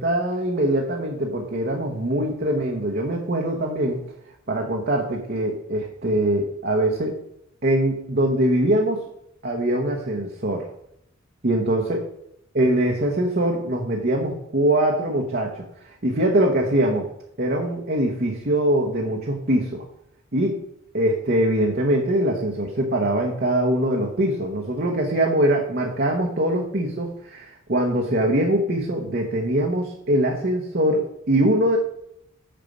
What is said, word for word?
Inmediatamente porque éramos muy tremendos. Yo me acuerdo también, para contarte que este, a veces en donde vivíamos había un ascensor y entonces en ese ascensor nos metíamos cuatro muchachos y fíjate lo que hacíamos, era un edificio de muchos pisos y este, evidentemente el ascensor se paraba en cada uno de los pisos. Nosotros lo que hacíamos era marcábamos todos los pisos. Cuando se abría en un piso, deteníamos el ascensor y uno